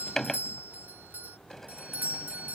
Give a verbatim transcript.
(no speech)